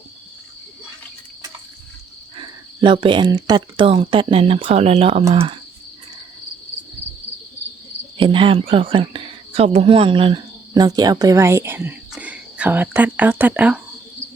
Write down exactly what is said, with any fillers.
เราไปอันตัดตองตัดนั้นน้ำเข้าแล้วเราเอามาเห็นห้ามเข้ากันเข้าบ่ห่วงแล้วเราจะเอาไปไว้เขาตัดเอาตัดเอา